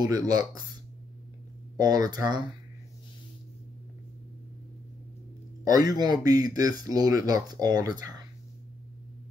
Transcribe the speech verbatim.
Fluted Lux all the time? Are you going to be this Loaded Lux all the time?